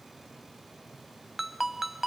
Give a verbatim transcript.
(no speech)